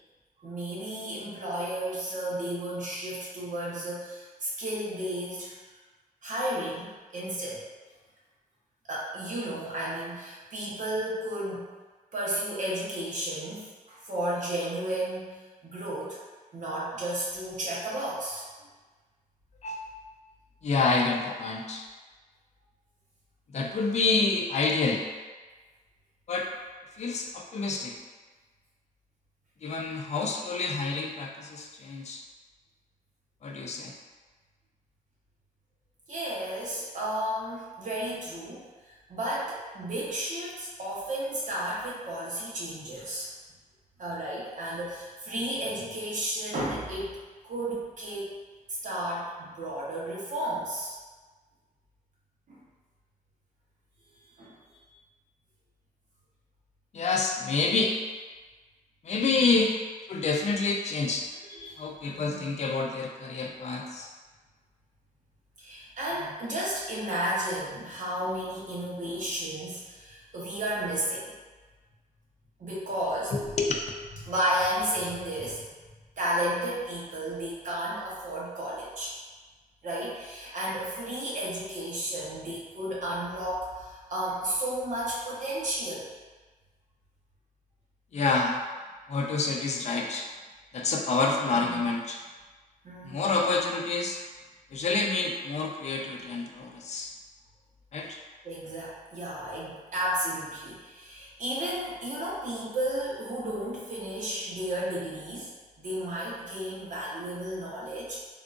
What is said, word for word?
Maybe employers uh, they would shift towards uh, skill based hiring instead. Uh, you know, I mean, people could pursue education for genuine growth, not just to check a box. Yeah, I get the point. That would be ideal, but it feels optimistic given how slowly hiring practices change. What do you say? Yes, um, very true. But big shifts often start with policy changes. All right, and free education it could kick start broader reforms. Yes, maybe. Maybe it would definitely change how people think about their career paths. And just imagine how many innovations we are missing because why I'm saying this, talented people they can't afford college, right? And free education they could unlock um, so much potential. Yeah, what you said is right. That's a powerful argument. More opportunities usually mean more creativity and progress. Right? Exactly. Yeah, e- absolutely. Even, you know, people who don't finish their degrees, they might gain valuable knowledge